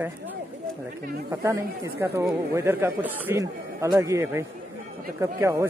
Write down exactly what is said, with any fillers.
लेकिन पता नहीं, इसका तो वेदर का कुछ सीन अलग ही है भाई, मतलब कब क्या हो